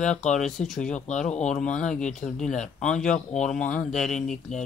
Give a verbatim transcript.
ve karısı çocukları ormana götürdüler. Ancak ormanın derinlikleri